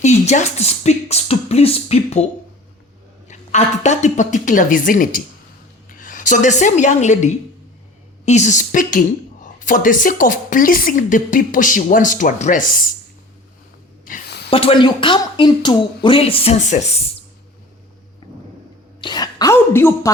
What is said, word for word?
He just speaks to please people at that particular vicinity. So the same young lady is speaking for the sake of pleasing the people she wants to address. But when you come into real senses, how do you